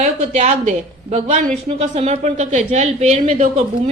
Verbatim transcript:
को त्याग दे। भगवान विष्णु का समर्पण करके जल पैर में धोकर भूमि